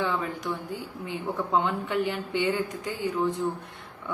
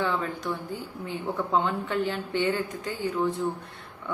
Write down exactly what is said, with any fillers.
వెళ్తోంది. మీ ఒక పవన్ కళ్యాణ్ పేరెత్తితే ఈరోజు